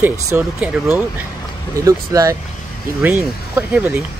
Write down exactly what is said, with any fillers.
Okay, so looking at the road, it looks like it rained quite heavily